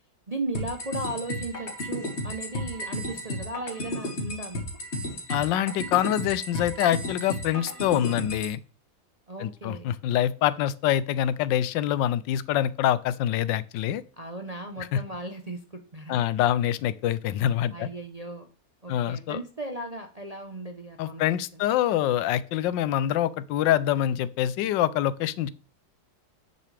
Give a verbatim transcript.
దీన్ని ఇలా కూడా ఆలోచించొచ్చు అనేది అనిపిస్తది కదా! అలా ఏదైనా ఉందా మీకు? అలాంటి కాన్వర్జేషన్స్ అయితే యాక్చువల్‌గా ఫ్రెండ్స్‌తో ఉందండి. కొంచెం ఓకే. లైఫ్ పార్ట్నర్స్‌తో అయితే గనక డెసిషన్‌లు మనం తీసుకోవడానికి కూడా అవకాశం లేదు యాక్చువల్లీ. అవునా? మొత్తం వాళ్ళే తీసుకుంటున్నారా? ఆ! డామినేషన్ ఎక్కువైపోయిందనమాట. అయ్యయ్యో! ఆ! ఓకే. సో, ఫ్రెండ్స్‌తో ఎలాగా ఎలా ఉండేది ఆ ఆ కాన్వర్జేషన్? ఫ్రెండ్స్‌తో యాక్చువల్‌గా మేమందరం ఒక టూరేద్దామని చెప్పేసి ఒక లొకేషన్